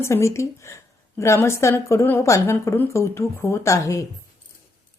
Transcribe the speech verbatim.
समिती ग्रामस्थांकडून व पालकांकडून कौतुक होत आहे।